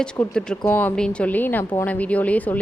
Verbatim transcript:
கொடுத்துட்ருக்கோம் அப்படின்னு சொல்லி நான் போன வீடியோலேயே சொல்லி